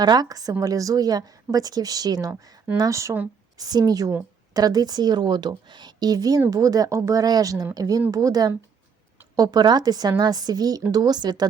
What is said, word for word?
Рак символізує батьківщину, нашу сім'ю, традиції роду. І він буде обережним, він буде опиратися на свій досвід та